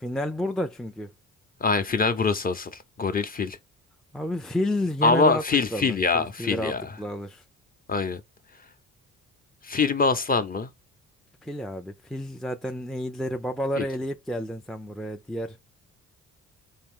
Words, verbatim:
Final burada çünkü. Ay final burası asıl. Goril fil. Abi fil gene Ama fil rahatlıkla fil alır. Fil, ya fil fil rahatlıkla ya. alır. Aynen. Fil mi aslan mı? Fil abi. Fil zaten neyleri babaları Fil. eleyip geldin sen buraya. Diğer